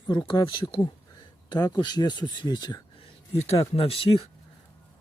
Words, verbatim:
рукавчику також є суцвіття. І так на всіх